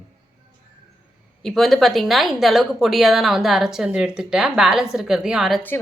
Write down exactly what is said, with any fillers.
இப்போ வந்து பார்த்திங்கன்னா இந்த அளவுக்கு பொடியாக தான் நான் வந்து அரைச்சி வந்து எடுத்துக்கிட்டேன். பேலன்ஸ் இருக்கிறதையும் அரைச்சி